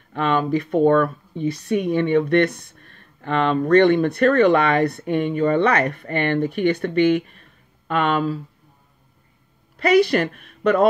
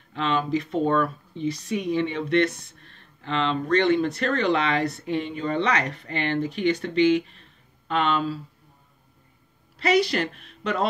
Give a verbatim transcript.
um, before you see any of this um, really materialize in your life. And the key is to be um, patient, but also